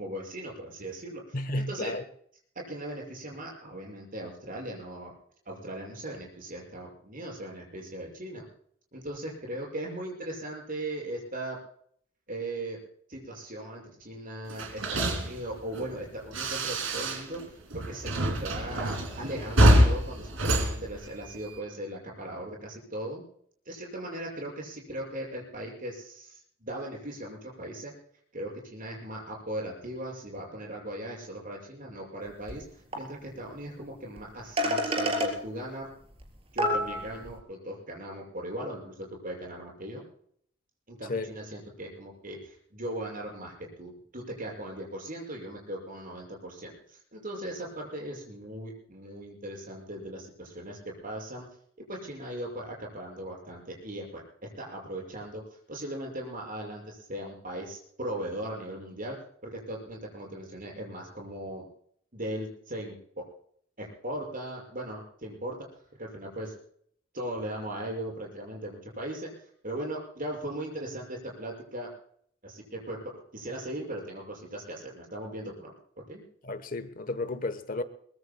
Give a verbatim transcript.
poco vecino, por así decirlo. Entonces, claro. ¿A quién le beneficia más? Obviamente a Australia, no, Australia no se beneficia de Estados Unidos, se beneficia de China. Entonces creo que es muy interesante esta eh, situación entre China, Estados Unidos, o bueno, Estados Unidos contra todo el mundo, porque se está alejando todo cuando supuestamente el ácido puede ser el acaparador de casi todo. De cierta manera creo que sí, creo que el país que es, da beneficio a muchos países. Creo que China es más apoderativa, si va a poner algo allá es solo para China, no para el país, mientras que Estados Unidos es como que más así, si tú ganas, yo también gano, los dos ganamos por igual, o incluso tú puedes ganar más que yo. En cambio sí. China siento que es como que yo voy a ganar más que tú, tú te quedas con el diez por ciento y yo me quedo con el noventa por ciento. Entonces esa parte es muy, muy interesante de las situaciones que pasan. Y pues China ha ido pues, acaparando bastante y pues está aprovechando, posiblemente más adelante sea un país proveedor a nivel mundial, porque actualmente, como te mencioné, es más como de él se exporta, bueno, se importa, porque al final pues todo le damos a ellos prácticamente a muchos países. Pero bueno, ya fue muy interesante esta plática, así que pues quisiera seguir, pero tengo cositas que hacer, nos estamos viendo pronto, ¿ok? Ah, sí, no te preocupes, hasta luego.